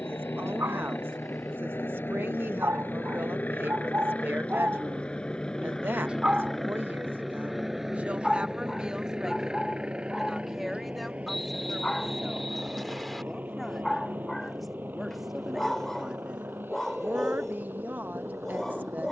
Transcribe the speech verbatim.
his own house, since the spring he helped Marilla pay for the spare bedroom, and that was four years ago. She'll have her meals regular, and I'll carry them up to her myself. All Friday was the worst of an apple, I bet. Were beyond expectations.